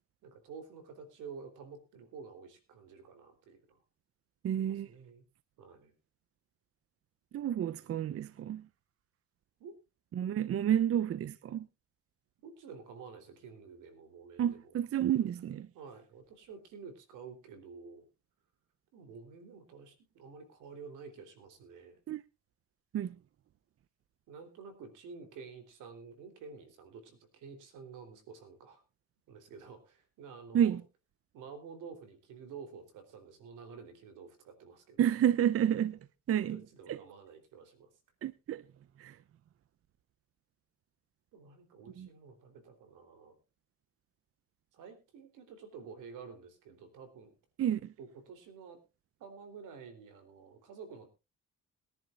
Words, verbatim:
なんか豆腐の形を保ってる方が美味しく感じるかなというのはえありますー、ね。はい。豆腐を使うんですか？木綿、木綿豆腐ですか？どっちでも構わないですよ。絹でも木あ、綿でも。どっちでもいいんですね。はい。私は絹使うけど、木綿でも大しあまり変わりはない気がしますね。はい。なんとなく陳健一さん、ん健民さん、どっちだった健一さんが息子さんか。なんですけど、が、あはい。の、麻婆豆腐に絹豆腐を使ってたんで、その流れで絹豆腐使ってますけど、はい。どっちでも構わない気はします。何か美味しいもの食べたかな。最近っていうとちょっと語弊があるんですけど、多分、ええ、今年の頭ぐらいに、あの、家族の